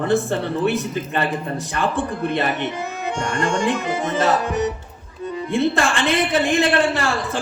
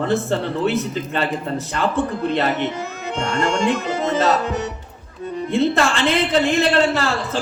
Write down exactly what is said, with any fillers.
ಮನಸ್ಸನ್ನು ನೋಯಿಸಿದ್ದಕ್ಕಾಗಿ ತನ್ನ ಶಾಪಕ್ಕೆ ಗುರಿಯಾಗಿ ಪ್ರಾಣವನ್ನೇ ಕಳ್ಕೊಂಡ. ಇಂಥ ಅನೇಕ ಲೀಲೆಗಳನ್ನ